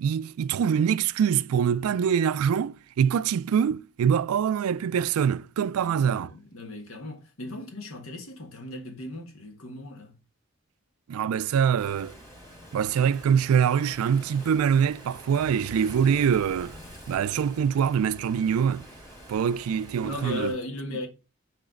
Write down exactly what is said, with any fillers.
il, il trouve une excuse pour ne pas me donner d'argent, et quand il peut, eh ben, oh non, il n'y a plus personne, comme par hasard. Non, mais clairement. Mais par contre, là, je suis intéressé, ton terminal de paiement, tu l'as eu comment là? Ah bah ça, euh, bah, c'est vrai que comme je suis à la rue, je suis un petit peu malhonnête parfois, et je l'ai volé euh, bah, sur le comptoir de Masturbino, pendant qu'il était en Non, train mais de... euh, il le mérite.